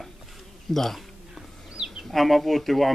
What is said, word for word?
Da. Am avut oameni